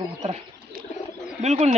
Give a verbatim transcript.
बिल्कुल